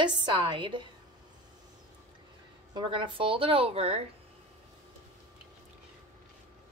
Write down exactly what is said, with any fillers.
this side, and we're going to fold it over.